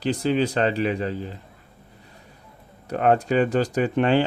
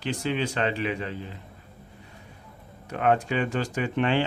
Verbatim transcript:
किसी भी साइड ले जाइए। तो आज के लिए दोस्तों इतना ही।